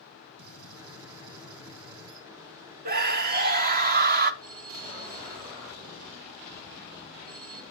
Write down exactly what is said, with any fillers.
(no speech)